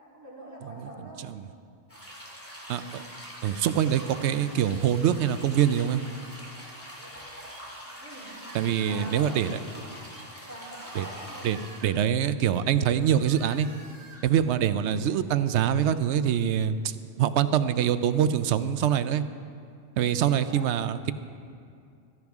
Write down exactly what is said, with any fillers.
tám mươi phần trăm. À, ở, ở xung quanh đấy có cái kiểu hồ nước hay là công viên gì không em? Tại vì nếu mà để đấy, để để để đấy kiểu anh thấy nhiều cái dự án ấy, cái việc mà để gọi là giữ tăng giá với các thứ ấy thì họ quan tâm đến cái yếu tố môi trường sống sau này nữa ấy. Tại vì sau này khi mà